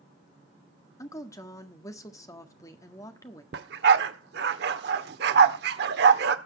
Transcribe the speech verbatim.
Uncle John whistled softly and walked away.